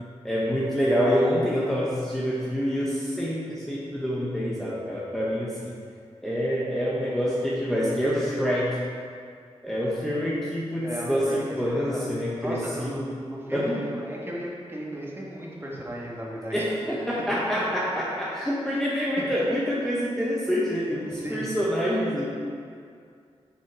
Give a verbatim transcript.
É muito legal. E ontem eu tava assistindo aquilo e eu sempre, sempre dou muita risada, cara. Pra mim, assim, é, é um negócio que é demais, que é o Shrek. É o filme que, É, putz, o nossa Shrek é infância, sensacional. né? Nossa, no, Cresci. no filme do Shrek eu lembro que ele conhecia muitos personagens, na verdade. Porque tem muita, muita coisa interessante, né? Tem muitos Sim. personagens ali.